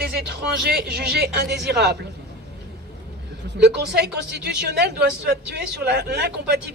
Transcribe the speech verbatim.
des étrangers jugés indésirables. Le Conseil constitutionnel doit statuer sur l'incompatibilité